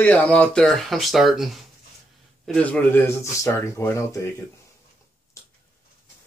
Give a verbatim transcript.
Yeah, I'm out there. I'm starting. It is what it is. It's a starting point. I'll take it.